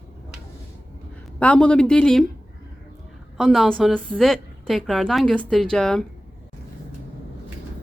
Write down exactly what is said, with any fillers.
Ben bunu bir deleyim. Ondan sonra size tekrardan göstereceğim.